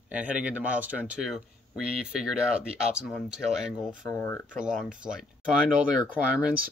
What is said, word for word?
And heading into milestone two, we figured out the optimum tail angle for prolonged flight. Find all the requirements